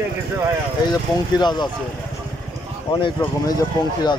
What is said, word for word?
এই যে পঙ্খিরাজ আছে অনেক রকম, এই যে পঙ্খিরাজ